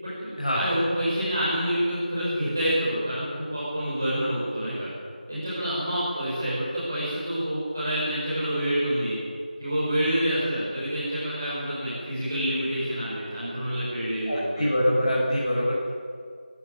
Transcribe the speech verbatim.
But काय हां. हो पैशाने आनंद विकत खरंच घेता येतो का? कारण खूप आपण उदाहरणं बघतो नाही का? त्यांच्याकडे अमाप पैसा आहे. बट त्या पैशाचा उपभोग करायला त्यांच्याकडे वेळ पण नाही किंवा वेळ जरी असला तरी त्यांच्याकडे काय म्हणतात नाही फिजिकल लिमिटेशन आले. अंथरुणाला खिळले आहेत लोकं. अगदी बरोबर, अगदी बरोबर.